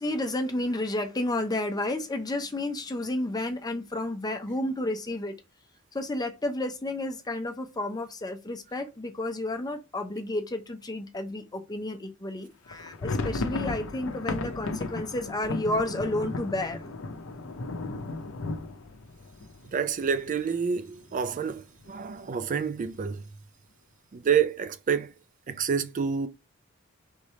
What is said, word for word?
doesn't mean rejecting all the advice, it just means choosing when and from where, whom to receive it. So, selective listening is kind of a form of self respect because you are not obligated to treat every opinion equally, especially, I think, when the consequences are yours alone to bear. That selectively often offend people. They expect access to